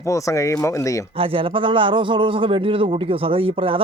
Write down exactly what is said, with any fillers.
മുപ്പത് ദിവസം കഴിയുമ്പോൾ എന്ത് ചെയ്യും? ആ ചിലപ്പോൾ നമ്മൾ അറുപത് ദിവസം അറുപത് ദിവസമൊക്കെ വേണ്ടി വരുന്നത് കൂട്ടിക്കും സാറേ. ഈ പറഞ്ഞ